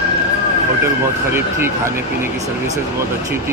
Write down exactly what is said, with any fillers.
Hotel बहुत करीब थी, खाने पीने की सर्विसेज बहुत अच्छी थी।